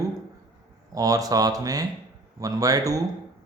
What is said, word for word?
और साथ में वन बाई टू